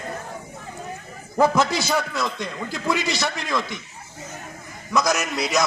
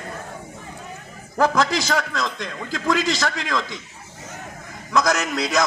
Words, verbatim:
वो फटी शर्ट में होते हैं, उनकी पूरी टी शर्ट भी नहीं होती, मगर इन मीडिया